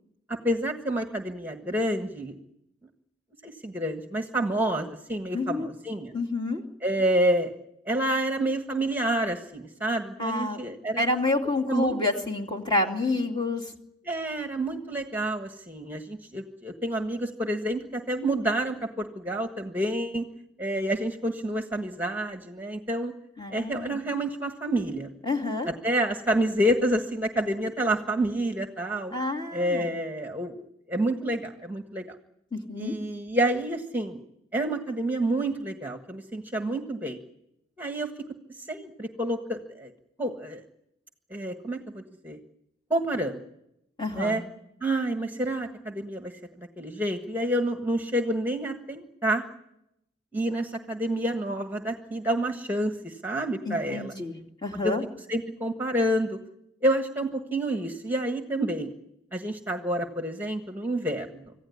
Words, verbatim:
Apesar de ser uma academia grande, não sei se grande, mas famosa, assim, meio Uhum, famosinha, uhum. eh, ela era meio familiar, assim, sabe. Então a Ah, gente era era meio que um era clube, muito assim, encontrar amigos. É, era muito legal, assim, a gente eu eu tenho amigos, por exemplo, que até mudaram pra Portugal também, eh, e a gente continua essa amizade, né, então, é real era Ah. realmente uma família. Aham. Até as camisetas, assim, da academia tá lá família, tal, Ah. eh, o é muito legal, é muito legal. Uhum. E aí, assim, era uma academia muito legal, que eu me sentia muito bem. E aí eu fico sempre colocan eh, co eh eh, como é que eu vou dizer? Comparando, né. Aham. "Ai, mas será que a academia vai ser daquele jeito?". E aí eu não não chego nem a tentar ir nessa academia nova daqui, dar uma chance, sabe, pra ela. Entendi. Porque eu fico Aham. sempre comparando. Eu acho que é um pouquinho isso. E aí também, a gente tá agora, por exemplo, no inverno.